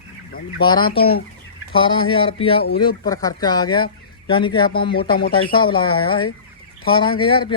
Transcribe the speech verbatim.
ਬਾਰਾਂ ਤੋਂ ਅਠਾਰਾਂ ਹਜ਼ਾਰ ਰੁਪਇਆ ਉਹਦੇ ਉੱਪਰ ਖਰਚਾ ਆ ਗਿਆ, ਯਾਨੀ ਕਿ ਆਪਾਂ ਮੋਟਾ ਮੋਟਾ ਹਿਸਾਬ ਲਾਇਆ ਹੋਇਆ ਇਹ ਅਠਾਰਾਂ ਹਜ਼ਾਰ ਰੁਪਇਆ